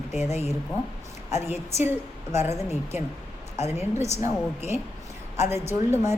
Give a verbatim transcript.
கிட்டே தான் இருக்கும். அது எச்சில் வர்றது நிற்கணும். அது நின்றுச்சுன்னா ஓகே. அதை ஜொல்லு மாதிரி